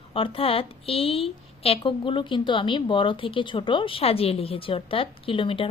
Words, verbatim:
অর্থাৎ এই এককগুলো কিন্তু আমি বড় থেকে ছোট সাজিয়ে লিখেছি, অর্থাৎ কিলোমিটার